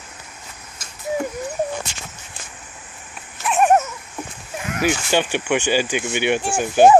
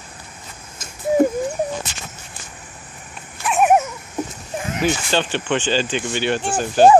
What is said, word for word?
We have to push Ed take a video at the same time.